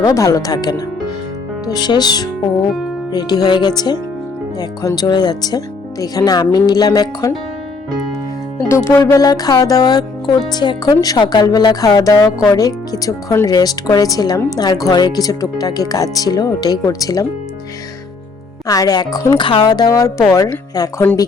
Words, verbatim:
ভালো থাকে না। তো শেষ, ও রেডি হয়ে গেছে, এখন চলে যাচ্ছে। তো এখানে আমি নিলাম এখন দুপুরবেলা খাওয়া দাওয়া করছি। এখন সকালবেলা খাওয়া দাওয়া করে কিছুক্ষণ রেস্ট করেছিলাম, আর ঘরে কিছু টুকটাকি কাজ ছিল ওটাই করছিলাম। আর এখন খাওয়া দাওয়ার পর এখন